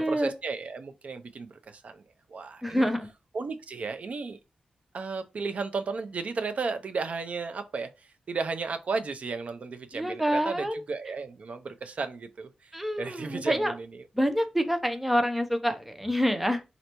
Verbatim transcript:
prosesnya ya mungkin yang bikin berkesan ya. Wah ini unik sih ya, ini, eee, pilihan tontonan jadi ternyata tidak hanya apa ya, tidak hanya aku aja sih yang nonton TV Iya Champion, ternyata ada kan? juga ya yang memang berkesan gitu dari TV Mhm, kayaknya Champion ini. banyak sih Kak, kayaknya orang yang suka kayaknya ya.